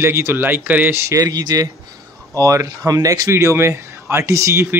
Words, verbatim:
लगी तो लाइक करें, शेयर कीजिए और हम नेक्स्ट वीडियो में आरटीसी की